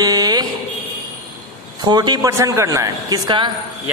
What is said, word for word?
Forty percent करना है किसका?